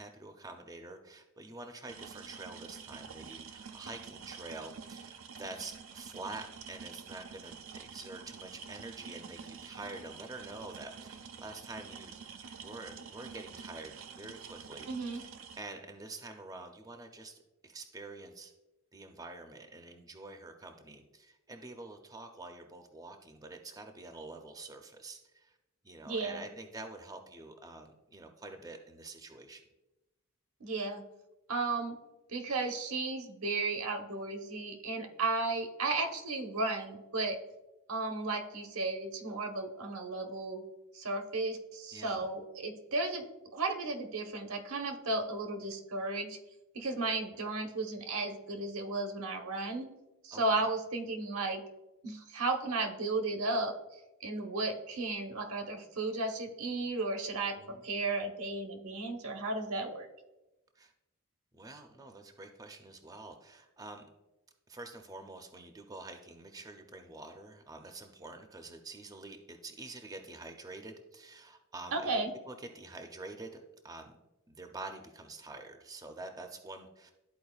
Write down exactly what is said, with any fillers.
happy to accommodate her, but you want to try a different trail this time, maybe a hiking trail that's flat and it's not going to exert too much energy and make you tired. And let her know that last time you were, were getting tired very quickly, mm-hmm. and, and this time around you want to just experience the environment and enjoy her company and be able to talk while you're both walking, but it's got to be on a level surface, you know, and I Yeah. think that would help you, um, you know, quite a bit in this situation. Yeah. Um, because she's very outdoorsy and I I actually run, but um like you said, it's more of a on a level surface. Yeah. So it's there's a quite a bit of a difference. I kind of felt a little discouraged because my endurance wasn't as good as it was when I run. So I Okay. was thinking like how can I build it up and what can like are there foods I should eat or should I Mhm. prepare a day in advance or how does that work? Well, no, that's a great question as well. Um, First and foremost, when you do go hiking, make sure you bring water. Um, that's important because it's easily it's easy to get dehydrated. Um, and when Okay. people get dehydrated, um, their body becomes tired. So that that's one.